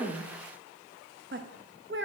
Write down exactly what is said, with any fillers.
What?